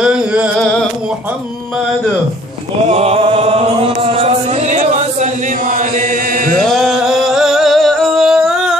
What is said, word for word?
محمد اللهم صل وسلم عليه.